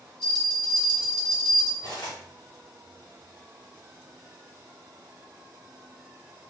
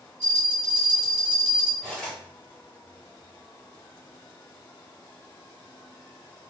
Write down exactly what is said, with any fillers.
(no speech)